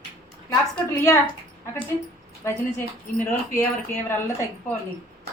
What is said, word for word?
claps కొట్టు లియా అక్కడ రజని చే ఇన్ని రోజులు ఫీవర్ ఫీవర్ అల్లా తగ్గిపోవాలి నీకు